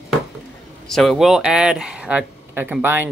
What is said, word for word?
So it will add a, a combined